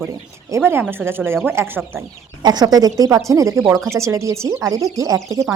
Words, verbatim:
করে। এবারে আমরা সোজা চলে যাব এক সপ্তাহে। এক সপ্তাহে দেখতেই পাচ্ছেন এদেরকে বড় খাঁচা ছেড়ে দিয়েছি, আর এদেরকে এক থেকে